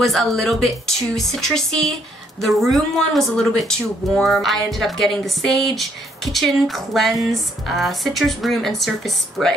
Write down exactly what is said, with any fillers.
was a little bit too citrusy. The room one was a little bit too warm. I ended up getting the Sage Kitchen Cleanse uh, Citrus Room and Surface Spray.